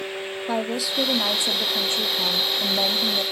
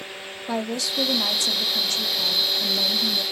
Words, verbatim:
I wish for the nights of the country come, and men who